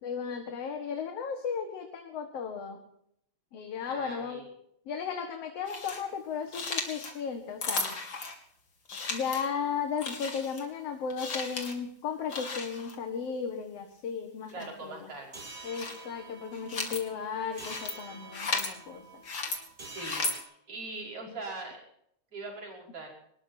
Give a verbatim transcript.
lo iban a traer. Y yo le dije, no, sí, aquí tengo todo. Y yo, ah, bueno, vamos. Ay. Yo le dije, lo que me queda es un tomate, pero eso es suficiente, o sea. Ya, después que ya mañana puedo hacer un compra que está libre y así, más claro, con más calma. Exacto, porque me tengo que llevar cosas para mí, una cosa. Sí, y, o sea, te iba a preguntar,